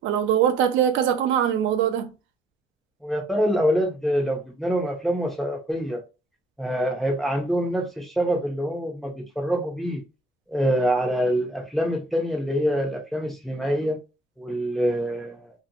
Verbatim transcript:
ولو دورت هتلاقي كذا قناة عن الموضوع ده. ويا ترى الأولاد لو جبنا لهم أفلام وثائقية آه هيبقى عندهم نفس الشغف اللي هم بيتفرجوا بيه آه على الأفلام التانية اللي هي الأفلام السينمائية وال